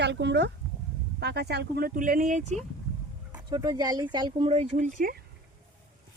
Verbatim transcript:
চাল কুমড়ো, পাকা চাল কুমড়ো তুলে নিয়েছি, ছোট জালি চাল কুমড়োয় ঝুলছে।